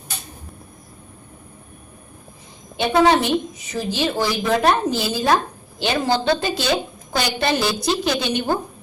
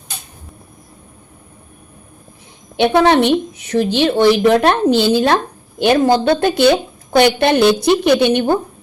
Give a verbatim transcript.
এখন আমি সুজির ওই ডোটা নিয়ে নিলাম, এর মধ্য থেকে কয়েকটা লেচি কেটে নিব।